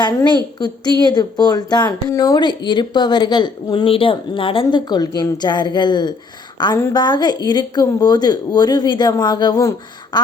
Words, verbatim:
கண்ணை குத்தியது போல்தான் உன்னோடு இருப்பவர்கள் உன்னிடம் நடந்து கொள்கின்றார்கள். அன்பாக இருக்கும்போது ஒரு விதமாகவும்